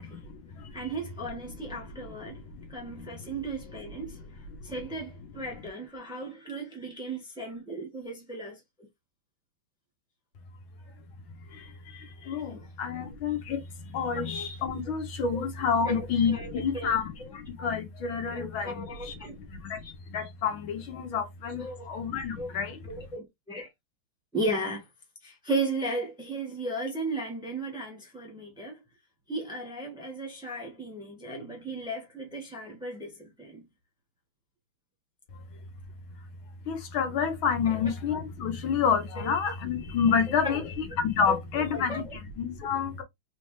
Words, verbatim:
and his honesty afterward, confessing to his parents, set the pattern for how truth became central to his philosophy. Oh, I think it's all sh- also shows how deeply family cultural values shape him. Like that foundation is often overlooked, right? Yeah, his, le- his years in London were transformative. He arrived as a shy teenager, but he left with a sharper discipline. He struggled financially and socially also, na? And- but the way he adopted vegetarianism